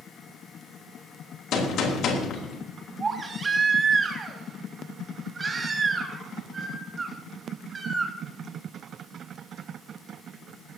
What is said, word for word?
(no speech)